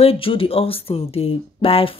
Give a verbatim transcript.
Wey Judy Austin dey buy